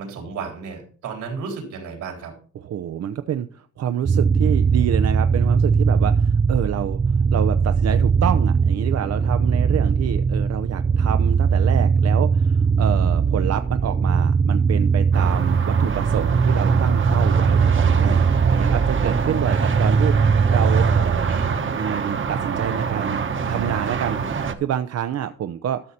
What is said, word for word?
มันสมหวังเนี่ยตอนนั้นรู้สึกยังไงบ้างครับโอ้โฮมันก็เป็นความรู้สึกที่ดีเลยนะครับเป็นความรู้สึกที่แบบว่าเออเราเราแบบตัดสินใจถูกต้องอะอย่างงี้ดีกว่าเราทำในเรื่องที่เอ่อเราอยากทำตั้งแต่แรกแล้วเอ่อผลลัพธ์มันออกมามันเป็นไปตามวัตถุประสงค์ที่เราตั้งเป้าไว้ตั้งแต่แรกอย่างเงี้ยครับจะเกิดขึ้นบ่อยกับตอนที่เราอืมตัดสินใจในการทำงานแล้วกันคือบางครั้งอะผมก็